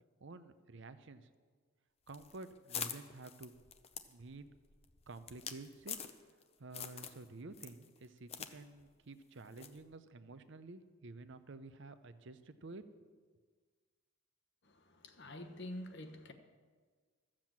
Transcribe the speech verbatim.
own reactions. Comfort doesn't have to mean complicated. Uh, so, do you think a city can keep challenging us emotionally even after we have adjusted to it? I think it can.